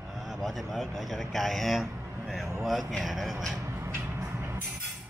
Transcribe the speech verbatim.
Đó, bỏ thêm ớt nữa cho nó cay ha. Cái này ủ ớt nhà đó các bạn.